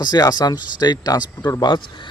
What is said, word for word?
আছে আসাম স্টেট ট্রান্সপোর্টর বাস।